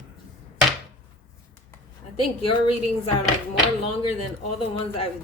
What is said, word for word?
I think your readings are like more longer than all the ones I've